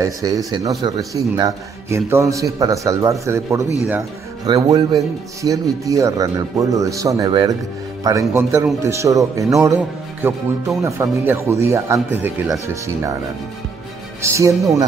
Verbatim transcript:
La ese ese no se resigna y entonces, para salvarse de por vida, revuelven cielo y tierra en el pueblo de Sonneberg para encontrar un tesoro en oro que ocultó una familia judía antes de que la asesinaran. Siendo una